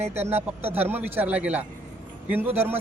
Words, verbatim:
त्यांना फक्त धर्म विचारला गेला. हिंदू धर्म